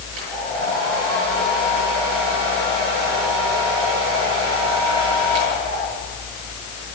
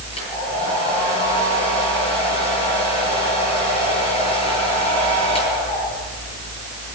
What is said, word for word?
(no speech)